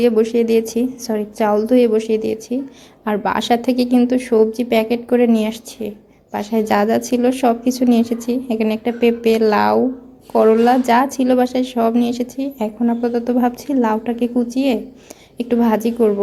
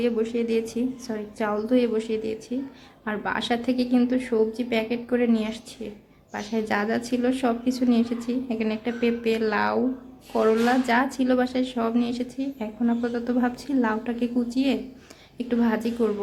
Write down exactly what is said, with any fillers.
ধুয়ে বসিয়ে দিয়েছি, সরি চাউল ধুয়ে বসিয়ে দিয়েছি। আর বাসা থেকে কিন্তু সবজি প্যাকেট করে নিয়ে আসছি। বাসায় যা যা ছিল সব কিছু নিয়ে এসেছি। এখানে একটা পেঁপে, লাউ, করলা যা ছিল বাসায় সব নিয়ে এসেছি। এখন আপাতত ভাবছি লাউটাকে কুচিয়ে একটু ভাজি করব।